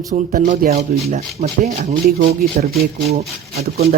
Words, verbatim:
ಸು ಅಂತ ಅನ್ನೋದು ಯಾವುದೂ ಇಲ್ಲ. ಮತ್ತು ಅಂಗಡಿಗೆ ಹೋಗಿ ತರಬೇಕು, ಅದಕ್ಕೊಂದು